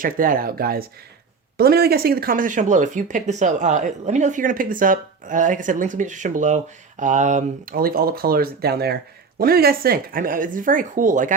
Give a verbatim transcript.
check that out, guys. But let me know what you guys think in the comment section below. If you pick this up, uh, let me know if you're going to pick this up. Uh, like I said, links will be in the description below. Um, I'll leave all the colors down there. Let me know what you guys think. I mean, it's very cool. Like, I